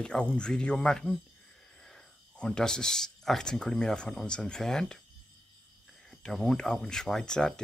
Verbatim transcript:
auch ein Video machen. Und das ist achtzehn Kilometer von uns entfernt. Da wohnt auch ein Schweizer.